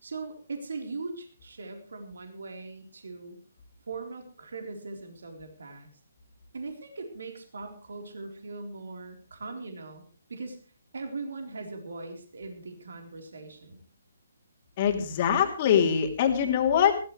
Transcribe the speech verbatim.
So it's a huge shift from one way to formal criticisms of the past. And I think it makes pop culture feel more communal because everyone has a voice in the conversation. Exactly. And you know what?